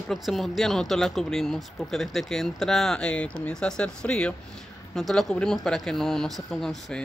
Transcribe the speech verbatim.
próximos días nosotros la cubrimos, porque desde que entra, eh, comienza a hacer frío, nosotros la cubrimos para que no, no se pongan feas.